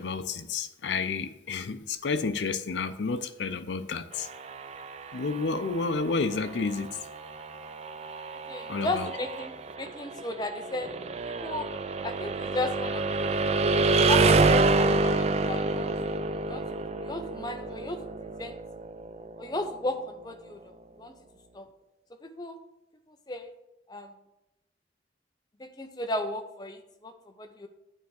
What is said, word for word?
about it. I it's quite interesting. I've not heard about that. What, what, what, what exactly is it Okay, all just about? making making so that they said no. I think it's just one of the aspects that you want to you want to you want to manage or you want to prevent or you want to work on body odor. You want it to stop. So people people say um baking soda will work for it, work for body odor.